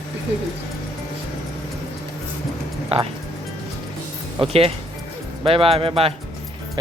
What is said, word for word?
ไปโอเคบายบายบายบาย